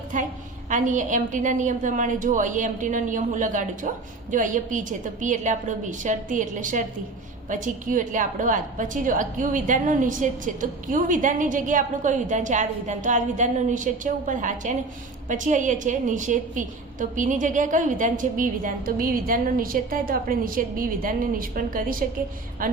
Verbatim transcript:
થાય। આ નિયમ એમટીના નિયમ પ્રમાણે જો અહીંયા એમટીનો નિયમ હું લગાડું છું, જો અહીંયા પી છે તો પી એટલે આપણો બી, શરતી એટલે શરતી, પછી ક્યુ એટલે આપણો આર। પછી જો આ ક્યુ વિધાનનો નિષેધ છે તો ક્યુ વિધાનની જગ્યાએ આપણું કયું વિધાન છે? આર વિધાન, તો આર વિધાનનો નિષેધ છે ઉપર, હા છે ને। પછી અહીંયા છે નિષેધ પી, તો પીની જગ્યાએ કયું વિધાન છે? બી વિધાન, તો બી વિધાનનો નિષેધ થાય તો આપણે નિષેધ બી વિધાનને નિષ્પન્ન કરી શકીએ।